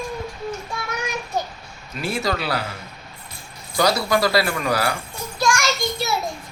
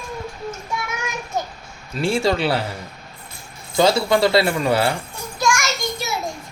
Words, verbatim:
நீ தொடலாம். சோத்துக்கு உப்பாந்து தொட்டா என்ன பண்ணுவா?